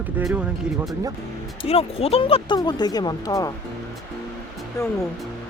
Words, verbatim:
이렇게 내려오는 길이거든요. 이런 고동 같은 건 되게 많다. 이런 거